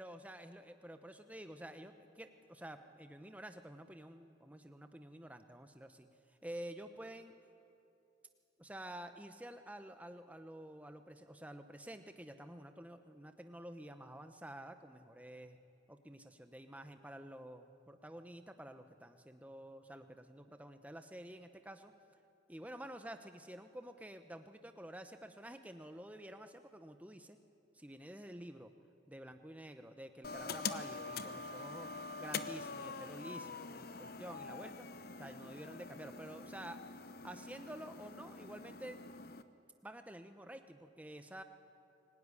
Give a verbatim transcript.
o sea, es lo, eh, pero por eso te digo, o sea, ellos, que, o sea, ellos en mi ignorancia, pues una opinión, vamos a decirlo, una opinión ignorante, vamos a decirlo así. Eh, ellos pueden, o sea, irse al, al, al, a, lo, a, lo prese, o sea, a lo presente, que ya estamos en una, una tecnología más avanzada, con mejores optimización de imagen para los protagonistas, para los que están siendo, o sea, los que están siendo protagonistas de la serie en este caso. Y bueno, mano, o sea, se quisieron como que dar un poquito de color a ese personaje, que no lo debieron hacer, porque como tú dices, si viene desde el libro de blanco y negro, de que el carajo era pálido y con los ojos grandísimos y el pelo liso y cuestión y la vuelta, o sea, no debieron de cambiarlo. Pero, o sea, haciéndolo o no, igualmente van a tener el mismo rating, porque esa